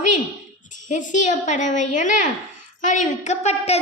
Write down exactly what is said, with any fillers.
தேசிய பறவை என அறிவிக்கப்பட்டது.